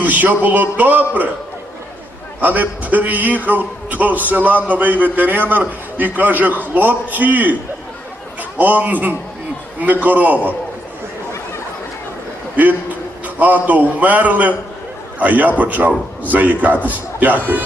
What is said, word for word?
Що було добре, але переїхав до села новий ветеринар і каже: хлопці, он не корова. І тато вмерли, а я почав заїкатися. Дякую.